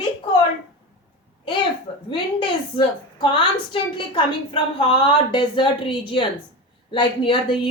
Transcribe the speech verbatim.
be cold. If wind is constantly coming from hot desert regions, like near the